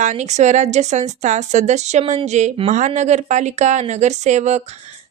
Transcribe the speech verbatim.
स्थानिक स्वराज्य संस्था सदस्य म्हणजे महानगरपालिका, नगरसेवक,